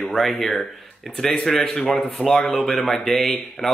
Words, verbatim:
right here. In today's video I actually wanted to vlog a little bit of my day, and I